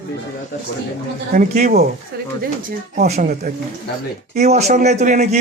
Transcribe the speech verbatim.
কি বো অসংগত কি অসংজ্ঞায় তুলি কি